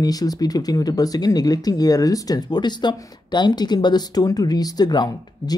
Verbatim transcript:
initial speed fifteen meters per second, neglecting air resistance. What is the time taken by the stone to reach the ground? G.